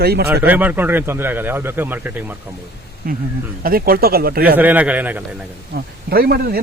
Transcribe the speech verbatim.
Dry ಮಾಡ್ಕೊಂಡ್ರೆ ಏನು ತೊಂದರೆ ಆಗಲ್ಲ, ಯಾವ ಬೇಕಾದ್ರೆ ಮಾರ್ಕೆಟಿಂಗ್ ಮಾಡ್ಕೊಬಹುದು. ಅದೇ ಕೊಳ್ತೋಗಲ್ವಾ? ಏನಾಗಲ್ಲ ಏನಾಗಲ್ಲ ಏನಾಗಲ್ಲ ಡ್ರೈ ಮಾಡಿದ್ರೆ